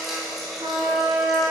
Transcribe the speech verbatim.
(no speech)